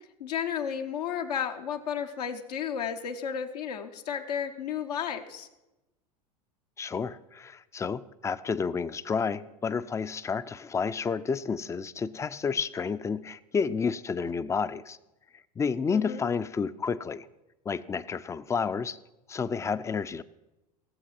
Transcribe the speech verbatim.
Generally, more about what butterflies do as they sort of, you know, start their new lives. Sure. So, after their wings dry, butterflies start to fly short distances to test their strength and get used to their new bodies. They need to Hmm. find food quickly, like nectar from flowers, so they have energy to